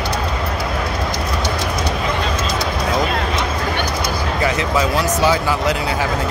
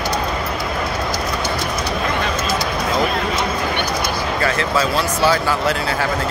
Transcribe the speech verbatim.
Nope. Got hit by one slide, not letting it happen again.